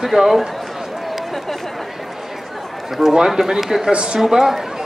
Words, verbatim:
To go. Number one, Dominica Kasuba.